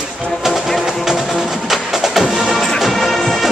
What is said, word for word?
(no speech)